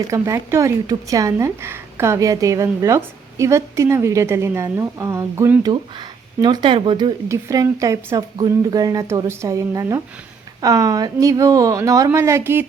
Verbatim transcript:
Welcome back to our YouTube channel Kavya ದೇವಂಗ್ blogs. ಇವತ್ತಿನ ವಿಡಿಯೋದಲ್ಲಿ ನಾನು ಗುಂಡು ನೋಡ್ತಾ ಇರ್ಬೋದು, ಡಿಫ್ರೆಂಟ್ ಟೈಪ್ಸ್ ಆಫ್ ಗುಂಡುಗಳನ್ನ ತೋರಿಸ್ತಾ ಇದ್ದೀನಿ ನಾನು. ನೀವು ನಾರ್ಮಲಾಗಿ